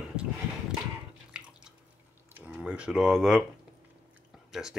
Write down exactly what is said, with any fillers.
Mix it all up. That's